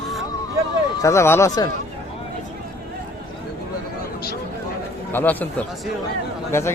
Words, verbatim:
চাচা ভালো আছেন? ভালো আছেন তো? বেচা